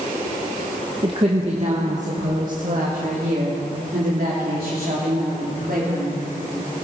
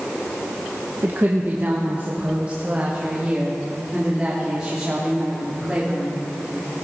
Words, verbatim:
It couldn't be done, I suppose, till after a year, and in that case you shall be nothing, Clavering.